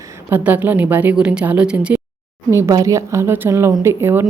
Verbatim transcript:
పద్దాకలా నీ భార్య గురించి ఆలోచించి నీ భార్య ఆలోచనలో ఉండి ఎవరిని